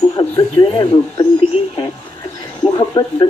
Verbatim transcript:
मोहब्बत जो है वो बंदगी है। मोहब्बत